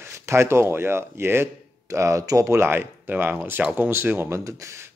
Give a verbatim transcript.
太多我要也呃做不来，对吧？小公司我们